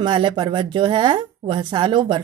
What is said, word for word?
हिमालय पर्वत जो है वह सालों बर्फ